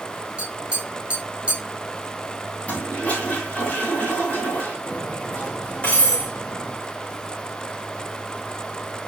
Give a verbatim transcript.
(no speech)